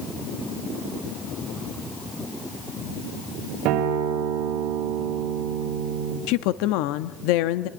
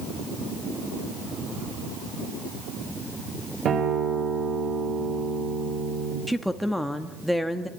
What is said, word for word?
She put them on there and then.